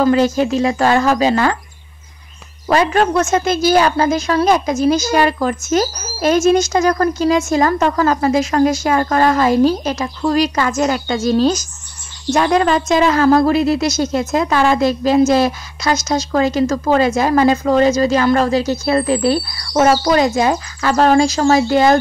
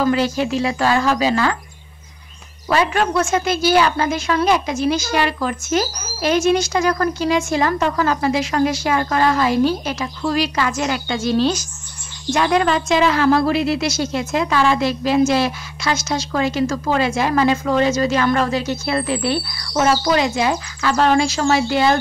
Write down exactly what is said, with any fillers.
রেখে দিলে তো আর হবে না। ওয়ার্ড্রপ গোছাতে গিয়ে আপনাদের সঙ্গে একটা জিনিস শেয়ার করছি। এই জিনিসটা যখন কিনেছিলাম তখন আপনাদের সঙ্গে শেয়ার করা হয়নি। এটা খুবই কাজের একটা জিনিস। যাদের বাচ্চারা হামাগুড়ি দিতে শিখেছে তারা দেখবেন যে ঠাস ঠাস করে কিন্তু পড়ে যায়, মানে ফ্লোরে যদি আমরা ওদেরকে খেলতে দিই ওরা পড়ে যায়। আবার অনেক সময় দেয়াল